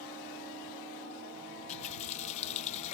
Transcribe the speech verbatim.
(no speech)